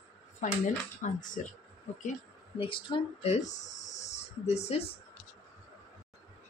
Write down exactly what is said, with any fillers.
final answer. Okay, next one is, this is